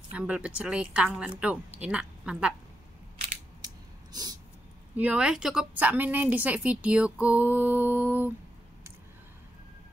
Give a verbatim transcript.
Sambal pecel kang lentung, enak, mantap. Ya wes cukup sakmene dhisik videoku.